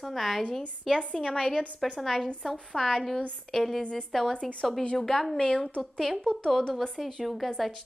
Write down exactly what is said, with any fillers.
personagens. E assim, a maioria dos personagens são falhos, eles estão assim sob julgamento o tempo todo, você julga as atitudes